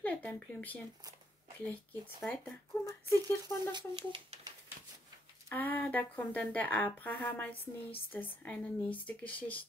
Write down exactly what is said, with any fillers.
Blätternblümchen. Vielleicht geht's weiter. Guck mal, sie geht runter vom Buch. Ah, da kommt dann der Abraham als nächstes. Eine nächste Geschichte.